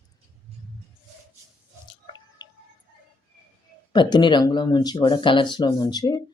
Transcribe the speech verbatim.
పత్తిని రంగులో ముంచి కూడా కలర్స్లో ముంచి